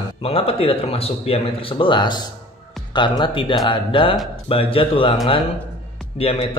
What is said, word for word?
Mengapa tidak termasuk diameter sebelas? Karena tidak ada baja tulangan diameter